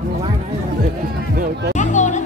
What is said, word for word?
Các cô